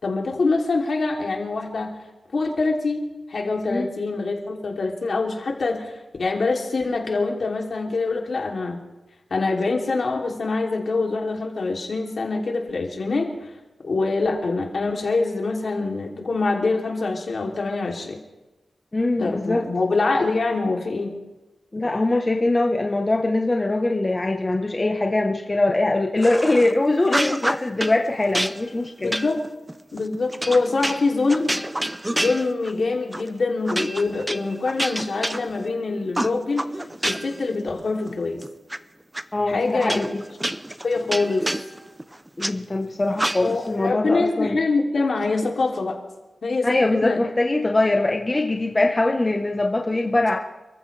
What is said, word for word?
طب ما تاخد مثلا حاجه يعني واحده فوق ال ثلاثين، حاجه و30 لغايه خمسة وثلاثين، او حتى يعني بلاش سنك. لو انت مثلا كده يقول لك لا انا انا أربعين سنه اه بس انا عايزه اتجوز واحده خمسة وعشرين سنه كده في العشرينات، ولا انا انا مش عايز مثلا تكون معديه ال خمسة وعشرين او ثمانية وعشرين. امم طب بالظبط. هو بالعقل يعني هو في ايه؟ لا هما شايفين ان هو بيبقى الموضوع بالنسبه للراجل عادي، ما عندوش اي حاجه مشكله ولا اي اللي اللي يعوزه لازم يتنفذ دلوقتي حالا، مفيش مشكله. بالظبط بالظبط. هو صراحه في ظلم ظلم جامد جدا، و- ومقارنه مش عادله ما بين الراجل والست اللي بيتاخروا في الجواز. اه ده حاجه حقيقي هي خالص. جدا بصراحه خالص الموضوع ربنا ده يصلح اصلا. حال المجتمع، هي ثقافه بقى، هي ايوه بالظبط، ثقافه. محتاج يتغير بقى الجيل الجديد بقى، نحاول ن- نظبطه يكبر